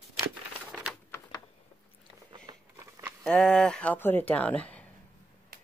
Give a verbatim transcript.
Uh, I'll put it down.